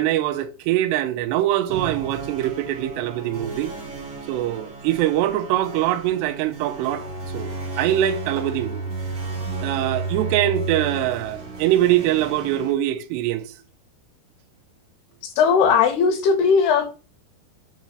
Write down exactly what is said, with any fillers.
when I was a kid, and now also I'm watching repeatedly Talabadi movie. So if I want to talk lot means I can talk lot. So I like Talabadi movie. Uh, you can't uh, anybody tell about your movie experience? So I used to be a